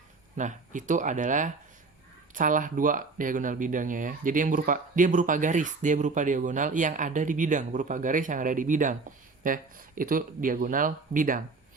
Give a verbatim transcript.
Nah, itu adalah salah dua diagonal bidangnya ya. Jadi yang berupa dia berupa garis, dia berupa diagonal yang ada di bidang, berupa garis yang ada di bidang. Ya, itu diagonal bidang.